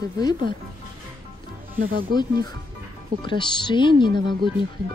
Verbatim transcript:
Выбор новогодних украшений, новогодних